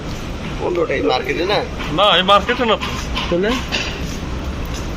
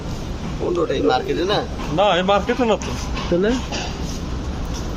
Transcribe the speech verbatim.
কোন রোড এই মার্কেটে না? না এই মার্কেটে না তো। তাহলে